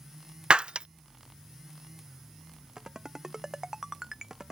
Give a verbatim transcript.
(no speech)